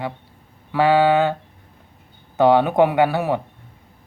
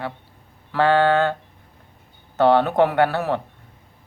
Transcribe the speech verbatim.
ครับมาต่ออนุกรมกันทั้งหมด